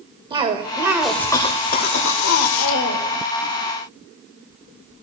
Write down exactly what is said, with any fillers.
No, no.